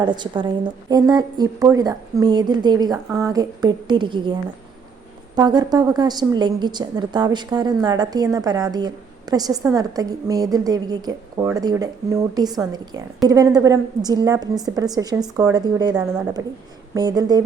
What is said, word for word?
അടച്ചു പറയുന്നു. എന്നാൽ ഇപ്പോഴിതാ മേതിൽ ദേവിക ആകെ പെട്ടിരിക്കുകയാണ്. പകർപ്പവകാശം ലംഘിച്ച് നൃത്താവിഷ്കാരം നടത്തിയെന്ന പരാതിയിൽ പ്രശസ്ത നർത്തകി മേതിൽ ദേവികയ്ക്ക് കോടതിയുടെ നോട്ടീസ് വന്നിരിക്കുകയാണ്. തിരുവനന്തപുരം ജില്ലാ പ്രിൻസിപ്പൽ സെഷൻസ് കോടതിയുടേതാണ് നടപടി. മേതിൽ ദേവി